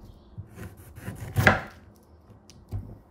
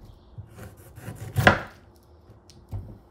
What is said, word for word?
(no speech)